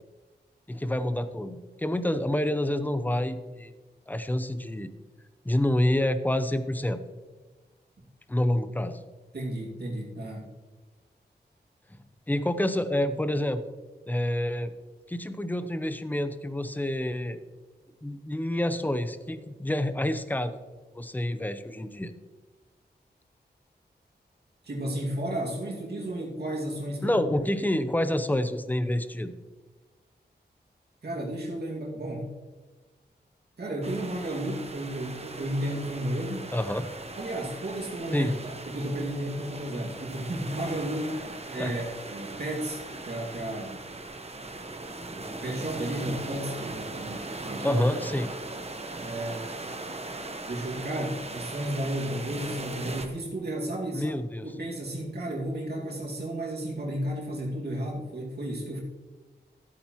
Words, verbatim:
e que vai mudar tudo. Porque muitas, a maioria das vezes não vai, e a chance de, de não ir é quase cem por cento no longo prazo. Entendi, entendi. Ah. E qual que é, é por exemplo, é, que tipo de outro investimento que você, em ações, que de arriscado você investe hoje em dia? Tipo assim, fora ações, tu diz ou em quais ações? Não, o que que, quais ações você tem investido? Cara, deixa eu lembrar. Bom, cara, eu tenho um Magalu, eu, eu, eu entendo como ele. Aham. Aliás, todas as coisas. Sim. Eu tô perdendo muito com os Magalu, é, Pets, é a Pet Shop ali, no Pets. Aham, sim. Deixa eu, cara, ações da outra, eu fiz tudo errado, sabe? Meu Deus. Tu pensa assim, cara, eu vou brincar com essa ação, mas assim, para brincar de fazer tudo errado, foi, foi isso que eu fiz.